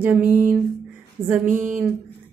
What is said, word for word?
जमीन, ज़मीन,